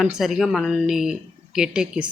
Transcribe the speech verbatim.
తప్పనిసరిగా మనల్ని గట్టెక్కిస్తుంది.